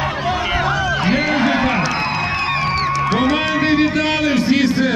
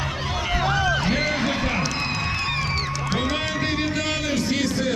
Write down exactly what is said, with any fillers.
Команди вітали всі.